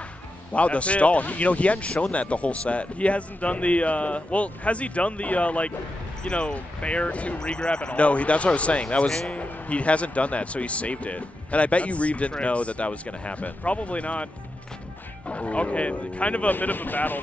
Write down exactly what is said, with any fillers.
Wow, That's the stall. He, you know, he hadn't shown that the whole set. He hasn't done the, uh, well, has he done the, uh, like, you know, bear to regrab at all? No, he, that's what I was saying. That was, Dang. he hasn't done that, so he saved it. And I bet that's you Reeve didn't tricks. know that that was going to happen. Probably not. Ooh. Okay, kind of a bit of a battle.